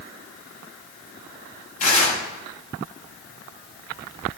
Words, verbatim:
(no speech)